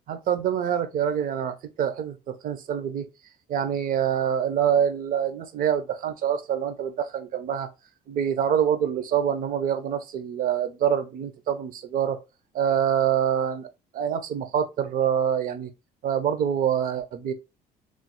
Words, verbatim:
حتى قدّام عيالك يا راجل يعني حتّة حتّة التدخين السلبي دي يعني آه، ال ال الناس اللي هي ما بتدخنش أصلًا لو أنت بتدخن جنبها بيتعرضوا برضه للإصابة إن هم بياخدوا نفس ال الضرر اللي أنت بتاخده من السيجارة. آآ نفس المخاطر آه، يعني برضه بي